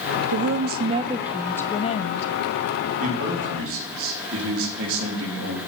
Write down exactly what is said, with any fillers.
The rooms never came to an end. In both uses, it is ascending or